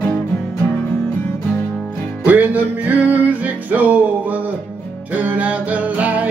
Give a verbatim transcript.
When the music's over, turn out the light.